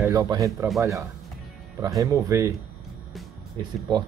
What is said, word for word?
melhor para a gente trabalhar, para remover esse porta